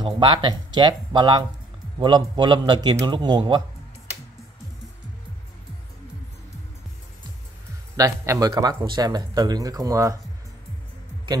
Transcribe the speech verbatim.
phòng bass này, chép, ba lăng, volume, volume là kìm luôn lúc nguồn quá. Đây em mời các bác cùng xem này, từ những cái không uh, cái